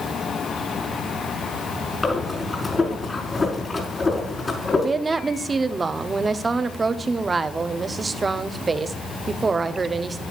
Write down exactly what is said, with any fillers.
We had not been seated long when I saw an approaching arrival in Missus Strong's face before I heard any